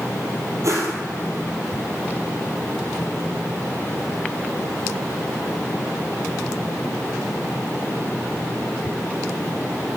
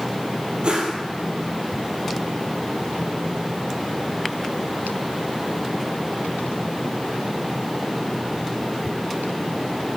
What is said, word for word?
(no speech)